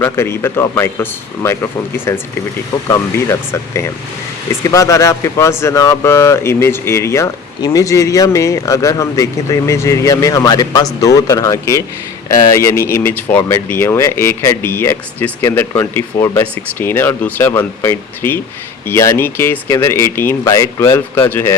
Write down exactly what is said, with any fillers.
थोड़ा करीब है तो आप माइक्रो माइक्रोफोन की सेंसिटिविटी को कम भी रख सकते हैं। इसके बाद आ रहा है आपके पास जनाब इमेज एरिया। इमेज एरिया में अगर हम देखें तो इमेज एरिया में हमारे पास दो तरह के यानी इमेज फॉर्मेट दिए हुए हैं। एक है डी एक्स जिसके अंदर ट्वेंटी फोर बाई सिक्सटीन है और दूसरा वन पॉइंट थ्री यानी कि इसके अंदर एटीन बाई ट्वेल्व का जो है